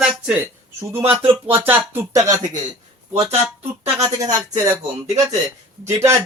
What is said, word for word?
থাকছে শুধুমাত্র পঁচাত্তর টাকা থেকে, পঁচাত্তর টাকা থেকে থাকছে এরকম, ঠিক আছে। যেটা